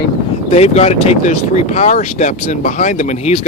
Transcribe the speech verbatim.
They've got to take those three power steps in behind them, and he's got